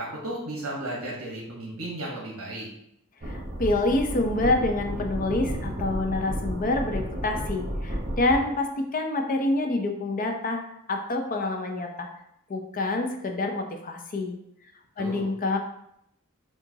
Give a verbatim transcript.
Aku tuh bisa belajar jadi pemimpin yang lebih baik. Pilih sumber dengan penulis atau narasumber bereputasi, dan pastikan materinya didukung data atau pengalaman nyata, bukan sekedar motivasi. Tuh. Bandingkan